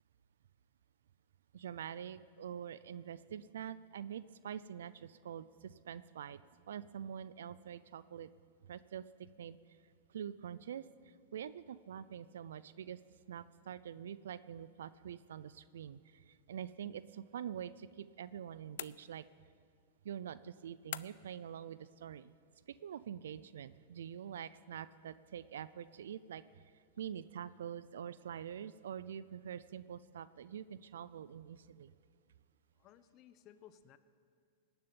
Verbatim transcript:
Dramatic or investive snack, I made spicy nachos called suspense bites, while someone else made chocolate pretzel stick named Clue Crunches. We ended up laughing so much because the snack started reflecting the plot twist on the screen. And I think it's a fun way to keep everyone engaged, like you're not just eating, you're playing along with the story. Speaking of engagement, do you like snacks that take effort to eat, like mini tacos or sliders, or do you prefer simple stuff that you can travel in easily? Honestly, simple snacks